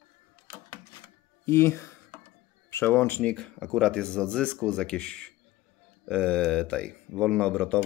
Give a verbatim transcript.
I przełącznik akurat jest z odzysku, z jakiejś yy, tej wolnoobrotowej.